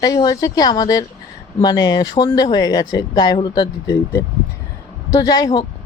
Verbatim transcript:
একটাই হয়েছে কি আমাদের মানে সন্ধে হয়ে গেছে গায়ে হলুদটা দিতে দিতে। তো যাই হোক,